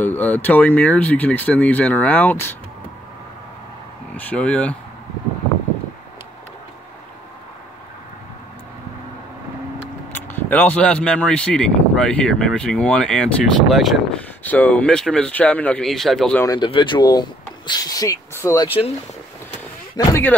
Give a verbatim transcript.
Uh, towing mirrors, you can extend these in or out. I'll show you. It also has memory seating right here, memory seating one and two selection. So Mister and Missus Chapman, you can each have your own individual seat selection. Now to get a